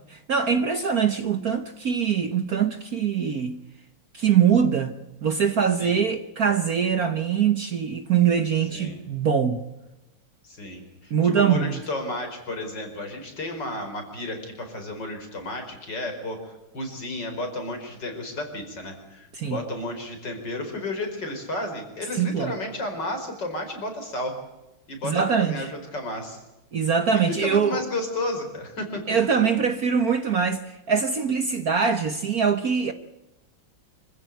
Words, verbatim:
Não, é impressionante o tanto que, o tanto que, que muda você fazer caseiramente e com ingrediente Sim, bom. sim. Tipo Muda molho de muito. tomate, por exemplo. A gente tem uma, uma pira aqui para fazer o molho de tomate, que é, pô, cozinha, bota um monte de tempero. Isso da pizza, né? Bota um Sim, monte de tempero. Fui ver o jeito que eles fazem. Eles simplão. literalmente amassam o tomate e bota sal. E bota para cozinhar Exatamente. junto com a massa. E Exatamente. fica muito mais Eu, gostoso, cara. eu também prefiro muito mais. Essa simplicidade, assim, é o que